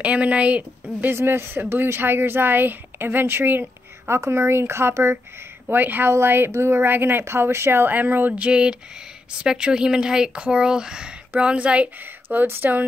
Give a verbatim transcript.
ammonite, bismuth, blue tiger's eye, aventurine, aquamarine, copper, white howlite, blue aragonite, polyp shell, emerald, jade, spectral hematite, coral, bronzite, lodestone,